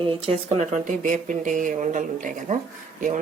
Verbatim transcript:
ఈ చేసుకున్నటువంటి బియ్యపిండి ఉండలు ఉంటాయి కదా, ఈ